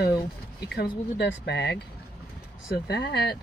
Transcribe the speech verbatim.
So it comes with a dust bag. So that